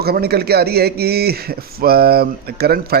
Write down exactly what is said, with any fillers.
खबर निकल के आ रही है कि करंट